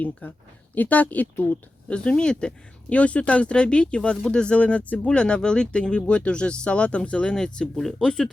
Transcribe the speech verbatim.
І так і тут. Розумієте? І ось отак зробіть, і у вас буде зелена цибуля. На Великдень ви будете вже з салатом зеленої цибулі. Ось